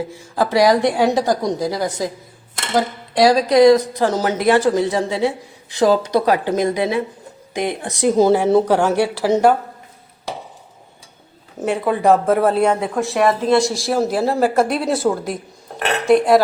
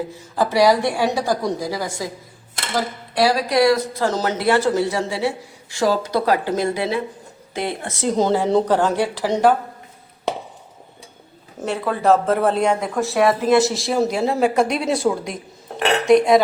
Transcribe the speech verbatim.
ਅਪ੍ਰੈਲ ਦੇ ਐਂਡ ਤੱਕ ਹੁੰਦੇ ਨੇ ਵੈਸੇ, ਪਰ ਇਹ ਵੇ ਕਿ ਸਾਨੂੰ ਮੰਡੀਆਂ 'ਚੋਂ ਮਿਲ ਜਾਂਦੇ ਨੇ, ਸ਼ੌਪ ਤੋਂ ਘੱਟ ਮਿਲਦੇ ਨੇ। ਤੇ ਅਸੀਂ ਹੁਣ ਇਹਨੂੰ ਕਰਾਂਗੇ ਠੰਡਾ। ਮੇਰੇ ਕੋਲ ਡਾਬਰ ਵਾਲੀਆਂ ਦੇਖੋ ਸ਼ਹਿਦ ਦੀਆਂ ਸ਼ੀਸ਼ੀਆਂ ਹੁੰਦੀਆਂ ਨਾ, ਮੈਂ ਕਦੀ ਵੀ ਨਹੀਂ ਸੁੱਟਦੀ, ਤੇ